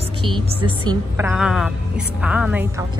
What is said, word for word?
kits, assim, pra spa, né, e tal, que